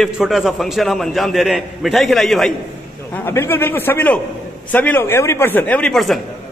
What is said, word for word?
एक छोटा सा फंक्शन हम अंजाम दे रहे हैं, मिठाई खिलाइए भाई। हाँ बिल्कुल बिल्कुल, सभी लोग सभी लोग एवरी पर्सन एवरी पर्सन